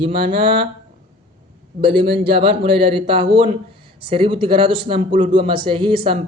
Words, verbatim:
di mana beliau menjabat mulai dari tahun seribu tiga ratus enam puluh dua Masehi sampai